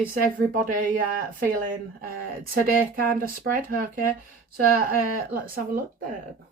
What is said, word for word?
Is everybody uh, feeling uh, today kind of spread? Okay, so uh, let's have a look then.